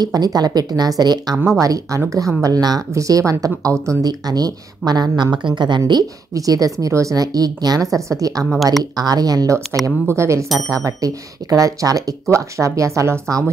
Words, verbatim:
ఈ పని తలపెట్టినా సరే అమ్మవారి అనుగ్రహం వలన విజయవంతం అవుతుంది అని మన నమ్మకం కదండి. విజయదశమి రోజున ఈ జ్ఞాన సరస్వతి అమ్మవారి ఆలయంలో స్వయంభుగా వెలిసారు కాబట్టి ఇక్కడ చాలా ఎక్కువ అక్షరాభ్యాసాలు సామూహిక